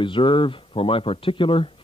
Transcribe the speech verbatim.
reserve for my particular